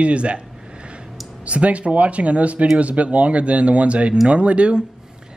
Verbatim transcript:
easy as that. So thanks for watching. I know this video is a bit longer than the ones I normally do.